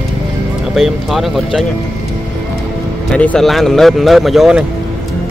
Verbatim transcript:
bây em thoát nó hột chanh này đi sờ lan tầm nớp tầm nớp mà vô này